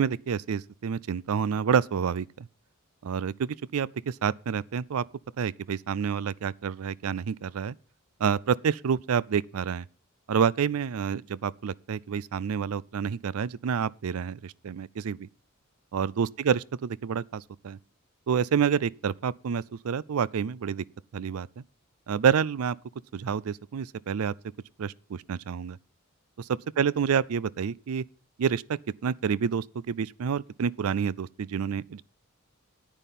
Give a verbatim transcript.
में देखिए ऐसी स्थिति में चिंता होना बड़ा स्वाभाविक है। और क्योंकि चूँकि आप देखिए साथ में रहते हैं तो आपको पता है कि भई सामने वाला क्या कर रहा है, क्या नहीं कर रहा है। अ, प्रत्यक्ष रूप से आप देख पा रहे हैं और वाक़ई में अ, जब आपको लगता है कि भई सामने वाला उतना नहीं कर रहा है जितना आप दे रहे हैं रिश्ते में किसी भी, और दोस्ती का रिश्ता तो देखिए बड़ा ख़ास होता है। तो ऐसे में अगर एक तरफ़ा आपको महसूस हो रहा है तो वाक़ई में बड़ी दिक्कत वाली बात है। अ, बहरहाल मैं आपको कुछ सुझाव दे सकूँ इससे पहले आपसे कुछ प्रश्न पूछना चाहूँगा। तो सबसे पहले तो मुझे आप ये बताइए कि ये रिश्ता कितना करीबी दोस्तों के बीच में है और कितनी पुरानी है दोस्ती जिन्होंने ज